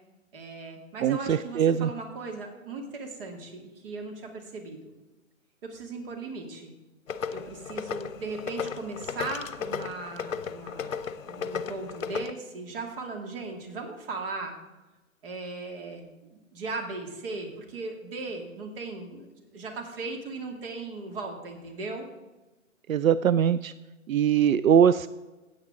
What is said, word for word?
Eh, mas Com eu acho que você certeza. falou uma coisa muito interessante e que eu não tinha percebido. Eu preciso impor limite. Eu preciso, de repente, começar uma uma um encontro desse já falando: "Gente, vamos falar, eh, de A, B e C, porque D não tem já tá feito e não tem volta", entendeu? Exatamente. E ou ass